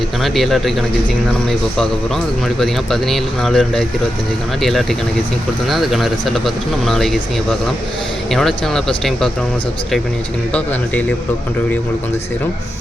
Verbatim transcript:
இதுக்கான டிஎல்ஆர்டிக்கான கெஸ்ஸிங் தான் நம்ம இப்போ பார்க்க போகிறோம். அதுக்கு முன்னாடி பார்த்தீங்கன்னா பதினேழு நாலு ரெண்டாயிரத்தி இருபத்தஞ்சுக்கான டிஎல்ஆர்டிக்கான கெஸ்ஸிங் கொடுத்துருந்தேன். அதுக்கான ரிசல்ட்டை பார்த்துட்டு நம்ம நாளைக்கு கெஸ்ஸிங்கை பார்க்கலாம். என்னோட சேனலை ஃபஸ்ட் டைம் பார்க்குறவங்க சப்ஸ்கிரைப் பண்ணி வச்சுக்கணும்ப்பா. அப்போ தான் டெய்லி அப்லோட் பண்ணுற வீடியோ உங்களுக்கு வந்து சேரும்.